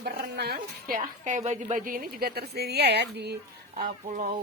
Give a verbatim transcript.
berenang ya, kayak baju-baju ini juga tersedia ya di uh, Pulau